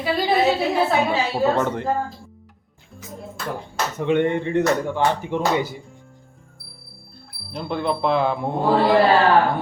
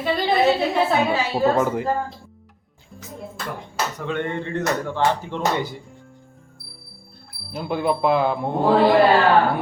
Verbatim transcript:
Photo काढतोय. सगळे ready झाले, आता आरती करून घ्यायची. गणपती बाप्पा मोरया.